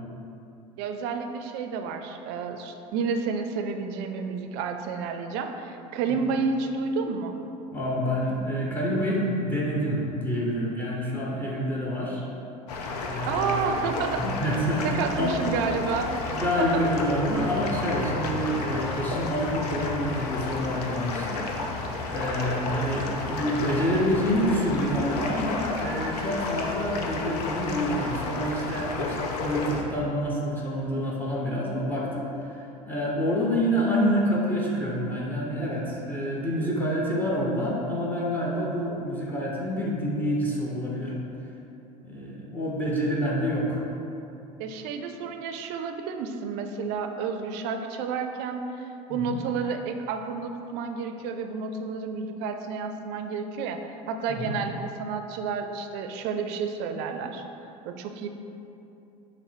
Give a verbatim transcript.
Ya, özellikle şey de var, eee, ş yine senin sevebileceğin bir müzik aletine ilerleyeceğim. Kalimba'yı hiç duydun mu? A, ben, eee, kalimbayı denedim diyebilirim. Yani şu an evimde de var. A! Tek atmışım galiba. Galiba öyle olabilir ama şey, şimdi, eee, eşim bana bir kere bir videosunu yollamıştı. Eee, hani, bir becerebileceğimi düşündüm o zaman ama, eee, son zamanlarda becerdiğimi görüyorum. Sonra, işte, o YouTube'dan nasıl çalındığına falan biraz bir baktım. Eee, orada da yine aynı kapıya çıkıyorum ben. Yani evet, eee, bir müzik aleti var orada ama ben galiba bu müzik aletinin bir dinleyicisi olabilirim. Eee, o beceri bende yok. Ya, şeyde sorun yaşıyor olabilir misin? Mesela özgün şarkı çalarken Hı bu hı. notaları ek aklında tutman gerekiyor ve bu notaları müzik aletine yansıtman gerekiyor ya. Hatta Hı hı. genellikle sanatçılar, işte, şöyle bir şey söylerler. Böyle çok iyi